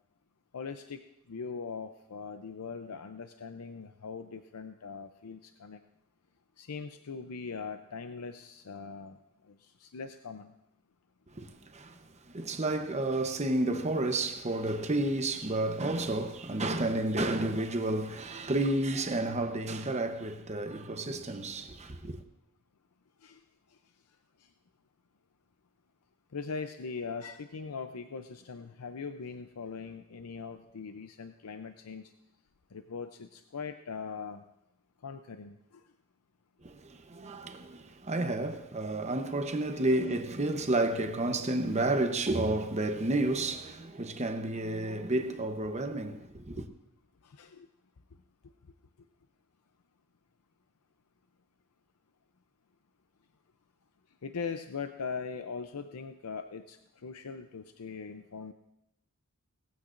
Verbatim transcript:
holistic view of uh, the world, understanding how different uh, fields connect, seems to be uh, timeless, uh, s- less common. It's like uh, seeing the forest for the trees, but also understanding the individual trees and how they interact with the ecosystems. Precisely. Uh, speaking of ecosystem, have you been following any of the recent climate change reports? It's quite uh, conquering. I have. Uh, unfortunately, it feels like a constant barrage of bad news, which can be a bit overwhelming. It is, but I also think uh, it's crucial to stay informed